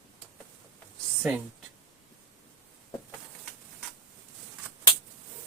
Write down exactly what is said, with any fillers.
Saint.